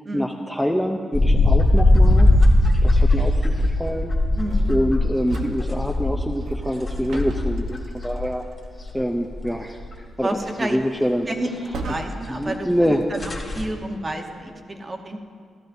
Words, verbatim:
Mhm. Nach Thailand würde ich auch noch mal. Das hat mir auch gut gefallen. Mhm. Und ähm, die U S A hat mir auch so gut gefallen, dass wir hingezogen sind. Von daher, ähm, ja. Brauchst du da jetzt nicht mehr hinreisen, aber du Nee. kannst da noch viel rumreisen. Ich bin auch in